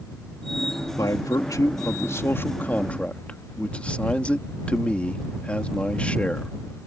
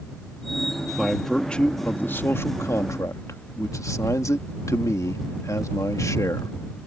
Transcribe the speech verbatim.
by virtue of the social contract which assigns it to me as my share.